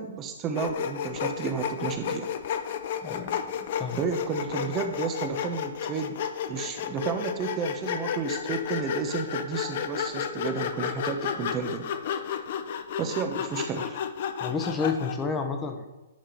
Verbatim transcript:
بس ستيل اوت انت مش عارف تجيبها حتى اتناشر دقيقه. طيب كنت كان بجد يا اسطى لو كان تريد مش لو كان عملنا تريد ده مش لازم هو ستريت تاني ده سنتر ديسنت بس يا اسطى غالبا كنا هنحتاج كونتندر بس يلا مش مشكله. انا لسه شايف من شويه عامه